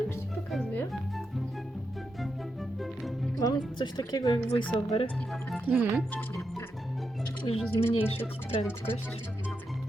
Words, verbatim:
Już ci pokazuję. Mam coś takiego jak voiceover, mhm. żeby zmniejszyć prędkość.